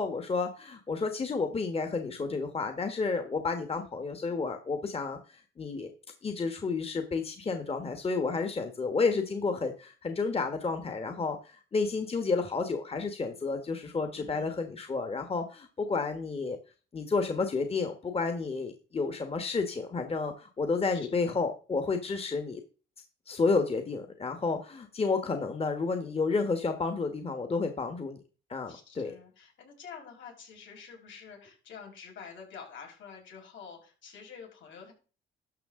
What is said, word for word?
我说我说其实我不应该和你说这个话，但是我把你当朋友，所以我我不想你一直处于是被欺骗的状态，所以我还是选择，我也是经过很很挣扎的状态，然后内心纠结了好久，还是选择就是说直白的和你说，然后不管你你做什么决定，不管你有什么事情，反正我都在你背后，我会支持你所有决定，然后尽我可能的，如果你有任何需要帮助的地方，我都会帮助你。啊，对。是，哎，那这样的话，其实是不是这样直白地表达出来之后，其实这个朋友他